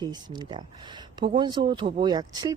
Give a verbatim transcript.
있습니다. 보건소 도보 약 칠